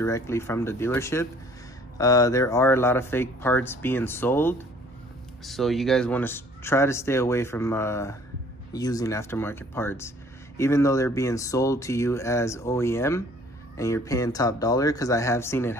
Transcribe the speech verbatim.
directly from the dealership. Uh, there are a lot of fake parts being sold, so you guys want to try to stay away from uh, using aftermarket parts, even though they're being sold to you as O E M and you're paying top dollar, because I have seen it